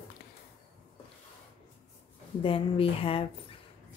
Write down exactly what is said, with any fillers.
Then we have